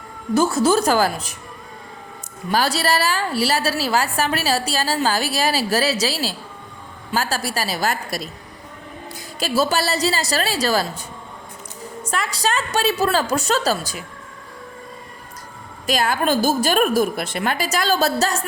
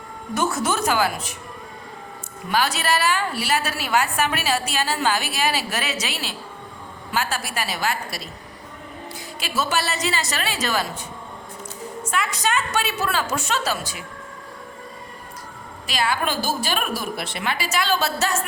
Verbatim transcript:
દુઃખ દૂર થવાનું છે. માવજીરાના લીલાધરની વાત સાંભળીને અતિ આનંદમાં આવી ગયા અને ઘરે જઈને માતા પિતાને વાત કરી કે ગોપાલલાલજીના શરણે જવાનું છે. સાક્ષાત પરિપૂર્ણ પુરુષોત્તમ છે, તે આપણું દુઃખ જરૂર દૂર કરશે, માટે ચાલો બધા